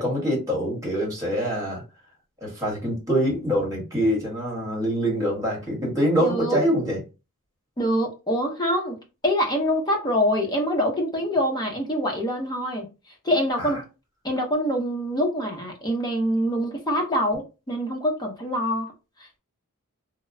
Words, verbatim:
có mấy cái ý tưởng kiểu em sẽ à, em pha thêm kim tuyến đồ này kia cho nó linh linh được không ta, kiểu kim tuyến đốt có cháy Được, không chị? được. Ủa không, ý là em nung sắp rồi em mới đổ kim tuyến vô mà em chỉ quậy lên thôi, chứ em đâu có À, em đâu có nung lúc mà em đang nung cái sáp đâu, nên không có cần phải lo.